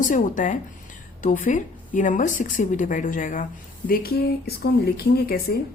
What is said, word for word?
से होता है तो फिर ये नंबर सिक्स से भी डिवाइड हो जाएगा। देखिए इसको हम लिखेंगे कैसे।